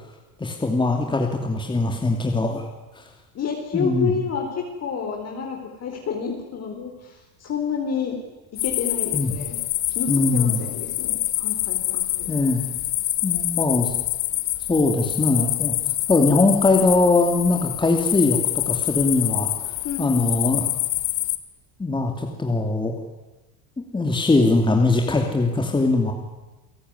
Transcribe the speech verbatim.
ですと、まあ行かれたかもしれませんけど。いや、記憶には結構長らく海外に行ったので、そんなに行けてないですね。気のつけませんですね。はいはいはい。ええ、まあ、そうですね。ただ日本海側はなんか海水浴とかするには、うん、あの、まあちょっとシーズンが短いというかそういうのも